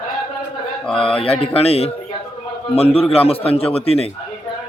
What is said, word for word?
या ठिकाणी मंदूर ग्रामस्थांच्या वतीने